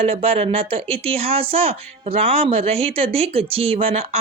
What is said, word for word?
बरनत इतिहास, राम रहित धिक जीवन